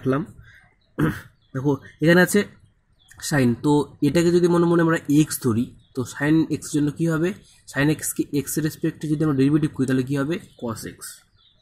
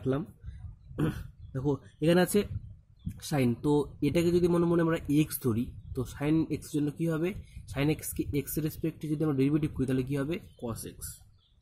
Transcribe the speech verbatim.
রাখলাম। দেখো এখানে আছে সাইন, তো এটাকে যদি মনে মনে আমরা এক্স ধরি, তো সাইন এক্সের জন্য কী হবে, সাইন এক্সকে এক্সের রেসপেক্টে যদি আমরা ডেরিভেটিভ করি তাহলে কী হবে, কস এক্স।